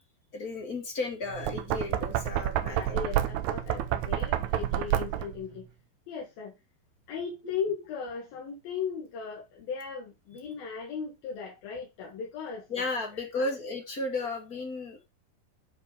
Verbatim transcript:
రి- instant idli dosa packet. Yes, I thought that. Okay, idli, instant idli. Yes, sir. I think uh, something uh, they have been adding to that, right? Because uh, Yeah, because it should uh, been